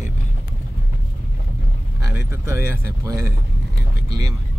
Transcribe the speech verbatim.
Ahorita todavía se puede en este clima.